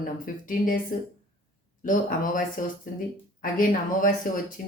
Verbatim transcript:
ఉన్నాం. ఫిఫ్టీన్ డేస్లో అమావాస్య వస్తుంది. అగైన్ అమావాస్య వచ్చిన